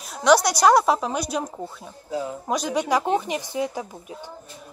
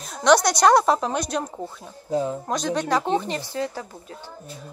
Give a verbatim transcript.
Но сначала, папа, мы ждем кухню. Да, может быть, на кухне все это будет. Угу.